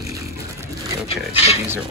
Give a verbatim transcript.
Okay, so these are